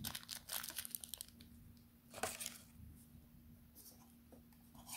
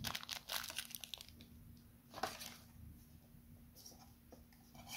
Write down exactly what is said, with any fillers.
(no speech)